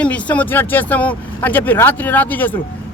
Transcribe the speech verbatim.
ఇష్టం వచ్చినట్టు చేస్తాము అని చెప్పి రాత్రి రాత్రి చేస్తారు.